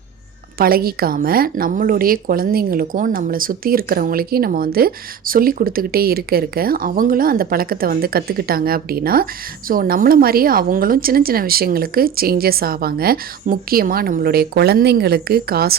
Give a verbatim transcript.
பழகிக்காமல் நம்மளுடைய குழந்தைங்களுக்கும் நம்மளை சுற்றி இருக்கிறவங்களுக்கும் நம்ம வந்து சொல்லி கொடுத்துக்கிட்டே இருக்க இருக்க அவங்களும் அந்த பழக்கத்தை வந்து கற்றுக்கிட்டாங்க அப்படின்னா ஸோ நம்மளை மாதிரியே அவங்களும் சின்ன சின்ன விஷயங்களுக்கு சேஞ்சஸ் ஆவாங்க. முக்கியமாக நம்மளுடைய குழந்தைங்களுக்கு காசு